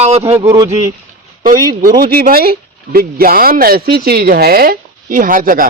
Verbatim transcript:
आवत है गुरुजी। तो ये गुरुजी भाई विज्ञान ऐसी चीज है कि हर जगह